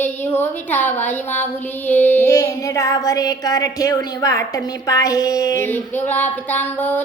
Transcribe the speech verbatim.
हो विठाबाई माऊली, नेडावरे कर ठेवणी वाट मी पाहे, पिवळा पितांबर